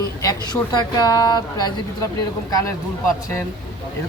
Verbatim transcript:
একশো টাকা প্রাইজের ভিতরে আপনি এরকম কানের দুল পাচ্ছেন।